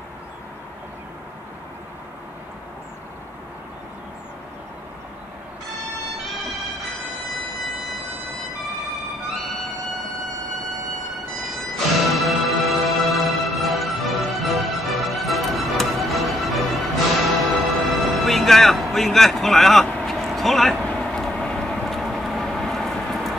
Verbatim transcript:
不应该啊，不应该，重来哈，重来。